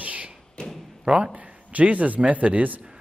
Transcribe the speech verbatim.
Right? Jesus' method is,